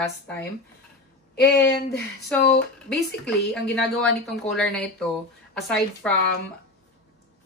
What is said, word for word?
last time. And so basically, ang ginagawa nitong collar na ito, aside from